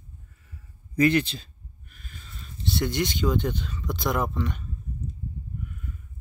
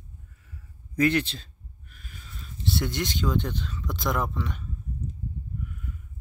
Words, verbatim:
Видите? Все диски вот это поцарапано.